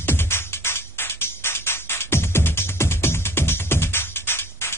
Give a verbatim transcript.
(no speech)